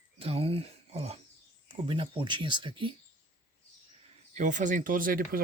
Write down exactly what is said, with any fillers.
Então, ó lá, combina a pontinha essa daqui. Eu vou fazer em todos, aí depois eu